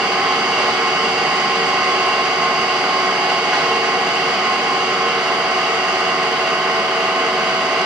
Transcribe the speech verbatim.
(no speech)